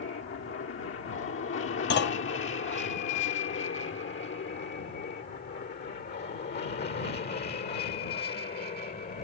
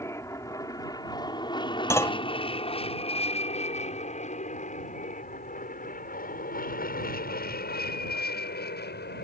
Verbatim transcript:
(no speech)